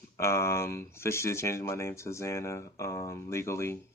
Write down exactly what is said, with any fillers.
Um, officially changed my name to Xana, um, legally.